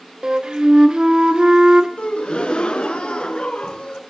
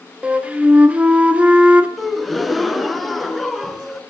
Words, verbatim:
(no speech)